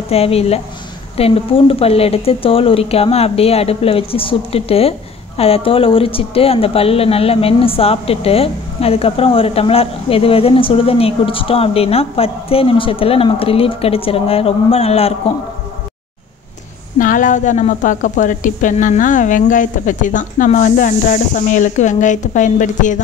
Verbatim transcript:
தேவையில்லை. ரெண்டு பூண்டு பல் எடுத்து தோல் உரிக்காமல் அப்படியே அடுப்பில் வச்சு சுட்டுட்டு அதை தோலை உரிச்சிட்டு அந்த பல்லை நல்லா மென்று சாப்பிட்டுட்டு அதுக்கப்புறம் ஒரு டம்ளர் வெது வெதுன்னு சுடுதண்ணி குடிச்சிட்டோம் அப்படின்னா பத்தே நிமிஷத்தில் நமக்கு ரிலீஃப் கிடைச்சிருங்க. ரொம்ப நல்லாயிருக்கும். நாலாவதாக நம்ம பார்க்க போகிற டிப் என்னென்னா வெங்காயத்தை பற்றி தான். நம்ம வந்து அன்றாட சமையலுக்கு வெங்காயத்தை பயன்படுத்தியே தான்